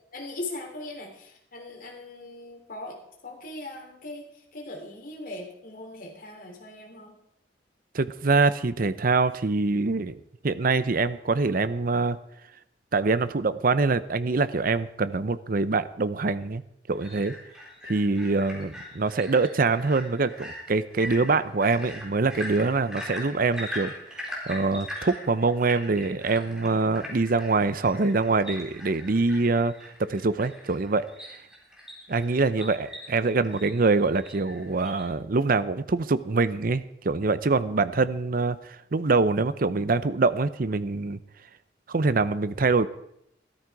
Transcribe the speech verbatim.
Anh nghĩ sao có nghĩa này, anh anh có có cái ờ, cái cái gợi ý về môn thể thao nào cho em không? Thực ra thì thể thao thì hiện nay thì em có thể là em ờ, tại vì em là thụ động quá nên là anh nghĩ là kiểu em cần phải một người bạn đồng hành ấy, kiểu như thế thì ờ, nó sẽ đỡ chán hơn, với cả cái cái đứa bạn của em ấy mới là cái đứa là nó sẽ giúp em là kiểu ờ, thúc vào mông em để em ờ, đi ra ngoài, xỏ giày ra ngoài để để đi ờ, tập thể dục đấy, kiểu như vậy. Anh nghĩ là như vậy, em sẽ cần một cái người gọi là kiểu ờ, lúc nào cũng thúc giục mình ấy, kiểu như vậy. Chứ còn bản thân ờ, lúc đầu nếu mà kiểu mình đang thụ động ấy thì mình không thể nào mà mình thay đổi